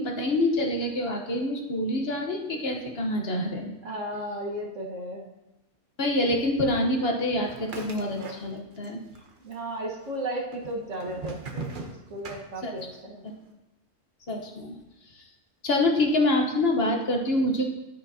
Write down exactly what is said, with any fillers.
पता ही नहीं चलेगा कि वो आखिर में स्कूल ही जा रहे हैं कि कैसे कहाँ जा रहे हैं। हाँ ये तो है। वही है, लेकिन पुरानी बातें याद करके बहुत अच्छा लगता है। हाँ स्कूल लाइफ की तो ज्यादा लगती है, स्कूल लाइफ काफी सच अच्छा है। में सच में। चलो ठीक है, मैं आपसे ना बात करती हूँ, मुझे